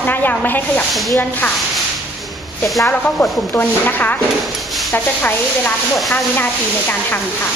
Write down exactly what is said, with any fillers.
หน้ายางไม่ให้ขยับเขยื้อนค่ะเสร็จแล้วเราก็กดปุ่มตัวนี้นะคะเราจะใช้เวลาทั้งหมดห้าวินาทีในการทำค่ะ